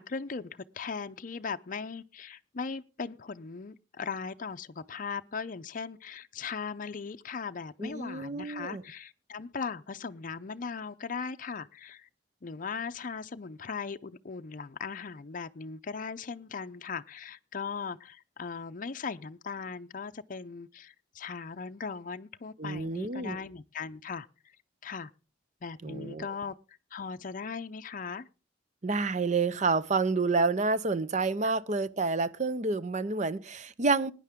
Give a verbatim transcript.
เครื่องดื่มทดแทนที่แบบไม่ ไม่เป็นผลร้ายต่อสุขภาพ ก็อย่างเช่น ชามะลิค่ะ แบบอืไม่หวานนะคะ ม น้ำเปล่าผสมน้ำมะนาวก็ได้ค่ะ หรือว่าชาสมุนไพรอุ่น ๆ หลังอาหาร แบบนี้ก็ได้เช่นกันค่ะ ก็ เอ่อ ไม่ใส่น้ำตาล ก็จะเป็นชาร้อน ๆ ทั่วอืไปนี่ก็ได้ม เหมือนกันค่ะ ค่ะ แบบโอ้นี้ก็โฮ พอจะได้ไหมคะ? ได้เลยค่ะ ฟังดูแล้วน่าสนใจมากเลย แต่ละเครื่องดื่มมันเหมือนยัง